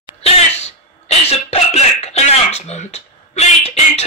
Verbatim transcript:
This is a public announcement made into